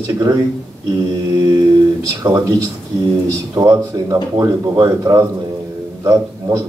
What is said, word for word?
Игры и психологические ситуации на поле бывают разные, да, может